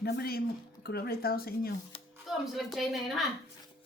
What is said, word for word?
Naman yung kulabay tao sa inyo. Ito, mas lang China yun ha.